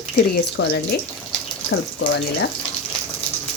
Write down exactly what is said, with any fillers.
తిరిగేసుకోవాలండి, కలుపుకోవాలి ఇలా.